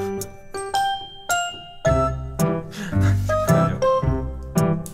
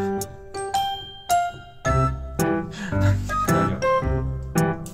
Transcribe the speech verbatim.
(no speech)